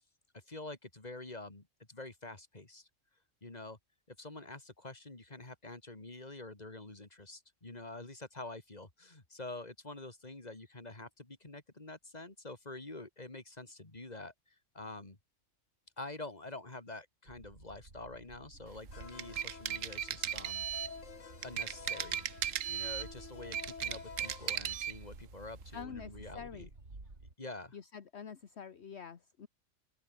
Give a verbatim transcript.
I feel like it's very, um, it's very fast paced. You know, if someone asks a question, you kind of have to answer immediately or they're going to lose interest. You know, at least that's how I feel. So it's one of those things that you kind of have to be connected in that sense. So for you, it makes sense to do that. Um, I don't, I don't have that kind of lifestyle right now. So like for me, social media is just um, unnecessary. You know, it's just a way of keeping up with people and seeing what people are up to when in reality. Unnecessary. Yeah. You said unnecessary. Yes.